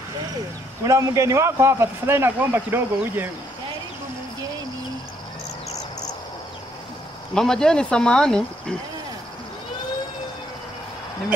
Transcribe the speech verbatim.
Kuna mgeni wako hapa, tafadhali nakuomba kidogo uje. Karibu mgeni. Mama Jeni, samahani.